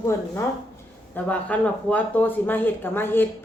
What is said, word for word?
เพิ่นเนาะแต่ว่าคันว่าผัวโตสิมาเฮ็ดก็มาเฮ็ด